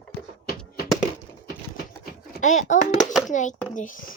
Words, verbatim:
I always like this.